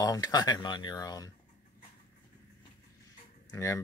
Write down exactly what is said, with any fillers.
long time on your own. Yeah.